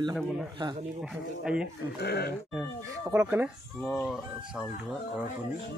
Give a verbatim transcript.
आइए সকলক কেনে চাউল ধোৱা কৰকনি